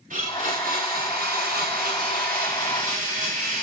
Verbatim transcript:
(no speech)